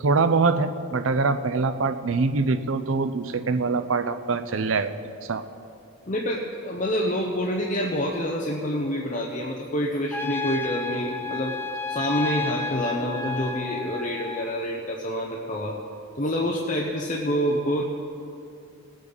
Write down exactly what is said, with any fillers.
थोड़ा बहुत है, बट अगर आप पहला पार्ट नहीं भी देखे हो तो वो सेकंड वाला पार्ट आपका चल जाएगा ऐसा। नहीं पर मतलब लोग बोल रहे थे कि यार बहुत ही ज़्यादा सिंपल मूवी बना दी है, मतलब कोई ट्विस्ट नहीं, कोई डर नहीं, मतलब सामने ही था खजाना, मतलब जो भी रेड वगैरह रेड का सामान रखा हुआ, तो मतलब उस टाइप से वो वो